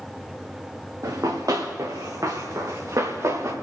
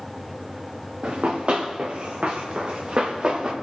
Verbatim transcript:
(no speech)